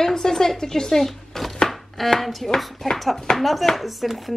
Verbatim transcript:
Is it? Did you see? And he also picked up another Zinfandel